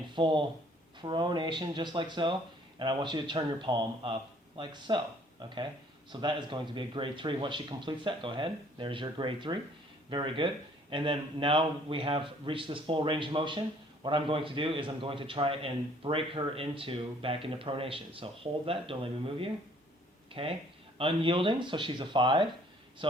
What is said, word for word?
full pronation, just like so, and I want you to turn your palm up like so, okay? So that is going to be a grade three. Once she completes that, go ahead. There's your grade three. Very good. And then now we have reached this full range of motion. What I'm going to do is I'm going to try and break her into back into pronation. So hold that, don't let me move you. Okay? Unyielding, so she's a five. So